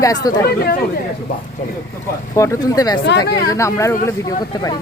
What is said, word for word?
ব্যস্ত থাকি, ফটো তুলতে ব্যস্ত থাকি, ওই জন্য আমরা আর ওগুলো ভিডিও করতে পারি।